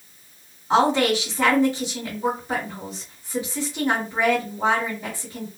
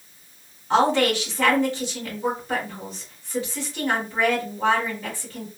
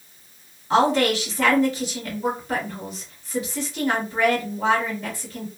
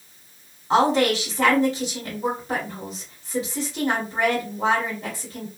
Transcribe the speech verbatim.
All day she sat in the kitchen and worked buttonholes, subsisting on bread and water and Mexican